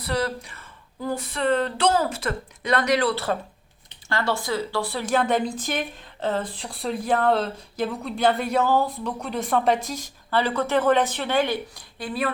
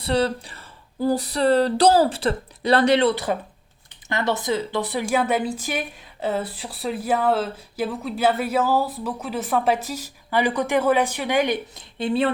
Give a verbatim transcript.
se, on se dompte l'un et l'autre hein, dans, ce, dans ce lien d'amitié. Euh, sur ce lien, euh, il y a beaucoup de bienveillance, beaucoup de sympathie. Hein, le côté relationnel est, est mis en